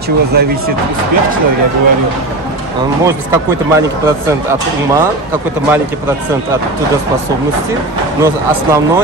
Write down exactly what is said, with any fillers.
чего зависит успех человека, я говорю. Может быть, какой-то маленький процент от ума, какой-то маленький процент от трудоспособности, но основной